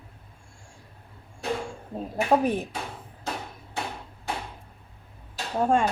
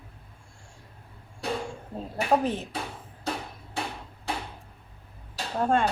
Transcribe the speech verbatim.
นี่แล้วก็บีบก็ผ่าน